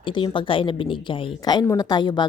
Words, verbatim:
Ito yung pagkain na binigay. Kain muna tayo bago